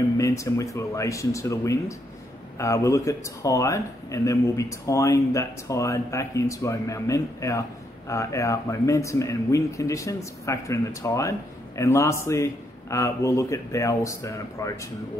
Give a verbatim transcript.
momentum with relation to the wind. Uh, we'll look at tide, and then we'll be tying that tide back into our, our, uh, our momentum and wind conditions, factor in the tide. And lastly, uh, we'll look at bow or stern approach and